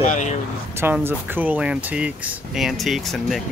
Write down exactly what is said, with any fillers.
Out of here. Tons of cool antiques, antiques and knickknacks.